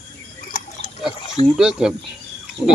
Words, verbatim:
এক মিনিটে